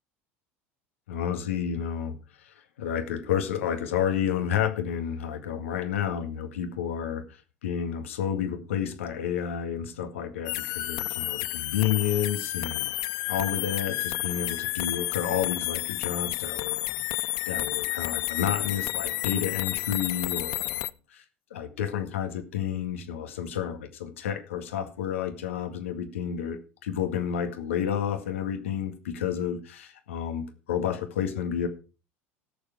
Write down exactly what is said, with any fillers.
Honestly, you know, like of course, like it's already um, happening. Like um, right now, you know, people are being um, slowly replaced by A I and stuff like that because of you know the convenience and all of that. Just being able to do look at all these like the jobs that were um, that were kind of like monotonous, like data entry or um, like different kinds of things. You know, some sort of like some tech or software like jobs and everything. There, people have been like laid off and everything because of um, robots replacing them, be it